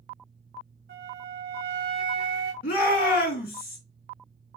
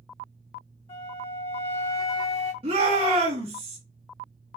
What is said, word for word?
Loose!